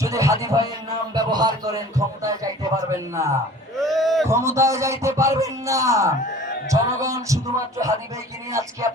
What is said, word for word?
যদি হাদি ভাইয়ের নাম ব্যবহার করেন ক্ষমতায় যাইতে পারবেন না, ক্ষমতায় যাইতে পারবেন না। জনগণ শুধুমাত্র হাদি ভাইকে নিয়ে আজকে